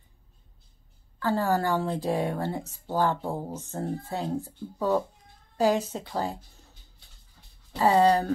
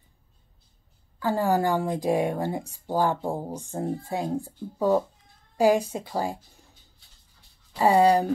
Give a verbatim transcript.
I know I normally do, and it's blabbles and things, but basically, um,